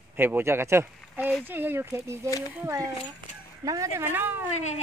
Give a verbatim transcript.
Hẹp bộ cho cả chơi. Ê, chứ hẹp gì hẹp của nó thì mà nó